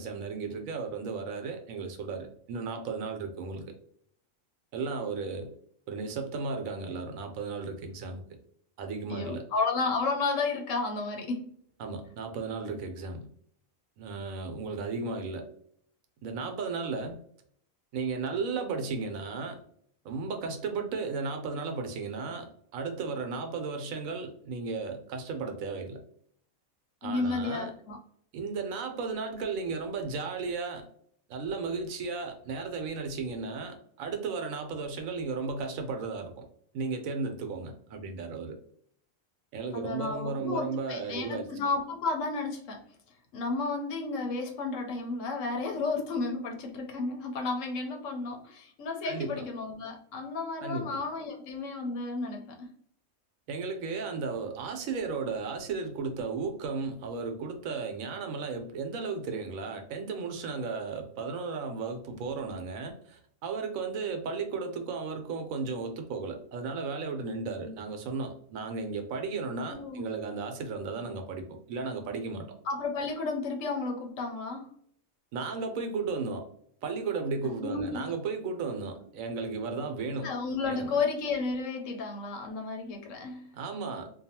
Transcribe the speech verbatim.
Exam நெருங்கிட்டு இருக்கு. அவர் வந்து வராரு. எங்களுக்கு சொல்றாரு. "இன்னும் நாற்பது நாள் இருக்கு உங்களுக்கு." எல்லாம் ஒரு ஒரு நிசப்தமா இருக்காங்க எல்லாரும். நாற்பது நாள் இருக்கு எக்ஸாம்க்கு. அதிகமா ஐயோ! இல்ல. அவ்வளோதான் அவ்வளோ நாள் தான் இருக்கா அந்த மாரி. ஆமா. நாற்பது நாள் இருக்கு எக்ஸாம். அ உங்களுக்கு அதிகமா இல்ல. இந்த நாற்பது நாள்ல நீங்க நல்லா படிச்சீங்கன்னா, ரொம்ப கஷ்டப்பட்டு இந்த நாற்பது நாள படிச்சீங்கன்னா, அடுத்து வர நாற்பது வருஷங்கள் நீங்க கஷ்டப்பட தேவையில்ல. ஆனா, நிம்மதியா இருக்கலாம். இந்த நாற்பது நாட்கள் நீங்க ரொம்ப ஜாலியா, நல்ல மகிழ்ச்சியா நேரத்த வீணடிச்சீங்கன்னா, அடுத்து வர நாற்பது வருஷங்கள் நீங்க ரொம்ப கஷ்டப்படுறதா இருக்கும். நீங்க தேர்ந்தெடுத்துக்கோங்க அப்டின்ட்டாரு அவரு. எங்களுக்கு அத ரொம்ப நான் ரொம்ப ரொம்ப ரொம்ப ரொம்ப ஒத்துப்பேன். எனக்கு இதுவாயிருச்சு. நான் அப்பப்ப அதான் நெனச்சுப்பேன். நம்ம வந்து இங்க வேஸ்ட் பண்ற டைம்ல வேற யாரோ ஒருத்தவங்க அங்க படிச்சுட்டு இருக்காங்க. அப்ப நம்ம இங்க என்ன பண்ணோம்? இன்னும் சேர்த்தி கண்டிப்பா, படிக்கணும்ல. அந்த மாரி தான் கண்டிப்பா. நானும் எப்பயுமே வந்து நெனைப்பேன். எங்களுக்கு அந்த ஆசிரியரோட ஆசிரியர் குடுத்த ஊக்கம், அவர் குடுத்த ஞானமெல்லாம் எப் எந்த அளவுக்கு தெரியுங்களா? டென்த் முடிச்சுட்டு நாங்க பதினொன்றாம் வகுப்பு போறோம் நாங்க. அவருக்கு வந்து பள்ளிக்கூடத்துக்கும், அவருக்கும் கொஞ்சம் ஒத்து போகல. அதனால வேலைய விட்டு நின்டாரு. நாங்க சொன்னோம், "நாங்க இங்க படிக்கணும்னா, ஓ! எங்களுக்கு அந்த ஆசிரியர் வந்தா தான் நாங்க படிப்போம். இல்ல நாங்க படிக்க மாட்டோம்." அப்புறம் பள்ளிக்கூடம் திருப்பி அவங்கள கூப்ட்டாங்களா? நாங்க போய் கூட்டு வந்தோம். பள்ளிக்கூடம் எப்படி கூப்பிடுவாங்க? நாங்க போய் கூட்டு வந்தோம். "எங்களுக்கு இவர் தான் இல்ல வேணும்." உங்களோட எங்க கோரிக்கைய நிறைவேத்திட்டாங்களா? அந்த மாரி கேட்கிறேன். ஆமா.